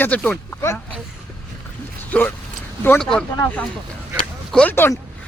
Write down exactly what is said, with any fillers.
त्याचं तोंड तोंड तोंड कोण खोल तोंड